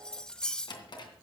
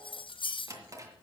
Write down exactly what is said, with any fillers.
(no speech)